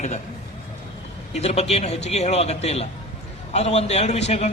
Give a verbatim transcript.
ಇದ್ರ ಬಗ್ಗೆ ಏನು ಹೆಚ್ಚಿಗೆ ಹೇಳೋ ಅಗತ್ಯ ಇಲ್ಲ. ಆದ್ರೆ ಒಂದೆರಡು ವಿಷಯಗಳನ್ನ